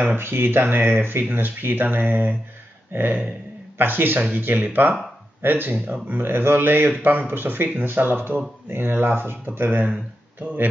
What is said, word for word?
ποιοι ήταν fitness, ποιοι ήταν ε, παχύσαργοι κλπ. Έτσι. Εδώ λέει ότι πάμε προς το fitness, αλλά αυτό είναι λάθος, ποτέ δεν το